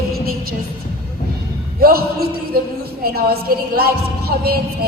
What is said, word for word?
Everything just, yo, flew through the roof, and I was getting likes and comments. And